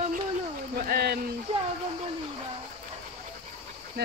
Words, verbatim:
Bamboloni. Um, Ciao bambolina.